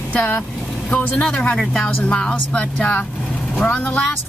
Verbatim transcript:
uh, goes another one hundred thousand miles, but uh, we're on the last